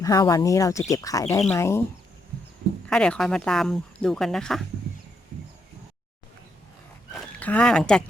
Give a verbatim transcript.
ห้าวันนี้เราจะเก็บขายได้ไหมค่ะเดี๋ยวคอยมาตามดูกันนะคะค่ะหลังจาก